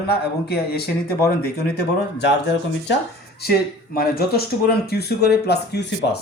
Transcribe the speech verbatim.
না, এবং কি এসে নিতে পারেন, দেখেও নিতে পারেন, যার যেরকম ইচ্ছা সে মানে যথেষ্ট পরিমাণ কিউসি করে প্লাস কিউসি পাস